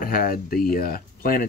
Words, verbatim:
had the uh, Planet